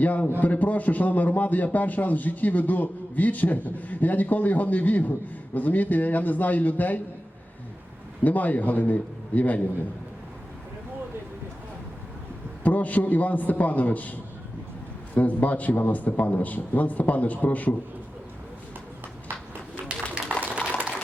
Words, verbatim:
Я перепрошую, шановна громада, я перший раз в житті веду віче, я ніколи його не вів. Розумієте, я не знаю людей. Немає Галини Євгенівни. Прошу, Іван Степанович. Десь бачу Івана Степановича. Іван Степанович, прошу.